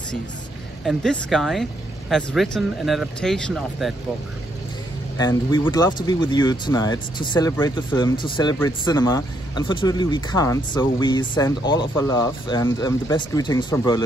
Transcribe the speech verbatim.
Nazis. And this guy has written an adaptation of that book. And we would love to be with you tonight to celebrate the film, to celebrate cinema. Unfortunately, we can't, so we send all of our love and um, the best greetings from Berlin.